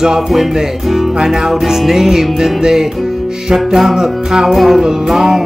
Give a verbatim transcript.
off when they find out his name. Then they shut down the power all along.